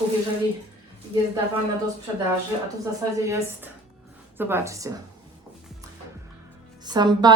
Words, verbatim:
jeżeli jest dawana do sprzedaży, a to w zasadzie jest, zobaczcie, sam